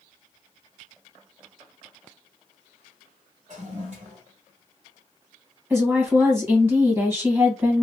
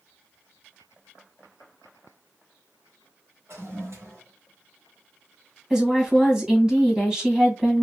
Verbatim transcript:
His wife was, indeed, as she had been